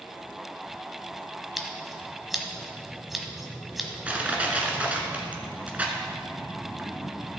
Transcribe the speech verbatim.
(no speech)